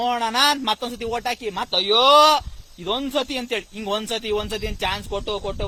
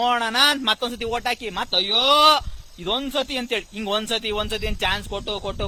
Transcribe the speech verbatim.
ನೋಡೋಣ ಮತ್ತೊಂದ್ಸತಿ ಓಟ್ ಹಾಕಿ ಮತ್ತಯ್ಯೋ ಇದೊಂದ್ಸತಿ ಅಂತೇಳಿ ಹಿಂಗ್ ಒಂದ್ಸತಿ ಒಂದ್ಸತಿ ಚಾನ್ಸ್ ಕೊಟ್ಟು ಕೊಟ್ಟು